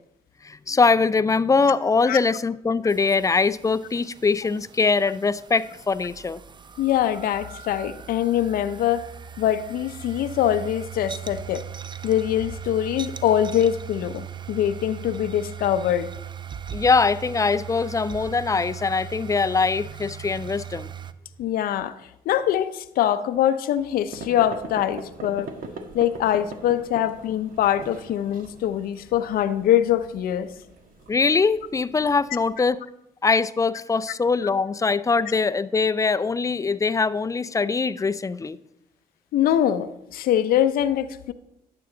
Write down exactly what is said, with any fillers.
So I will remember all the lessons from today, and iceberg teach patience, care, and respect for nature. Yeah, that's right. And remember, what we see is always just the tip. The real story is always below, waiting to be discovered. Yeah, I think icebergs are more than ice, and I think they are life, history, and wisdom. Yeah. Now let's talk about some history of the iceberg. Like icebergs have been part of human stories for hundreds of years. Really, people have noticed icebergs for so long, so I thought they they were only they have only studied recently. No, sailors and explorers